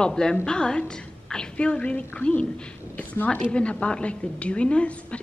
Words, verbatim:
problem, but I feel really clean. It's not even about like the dewiness, but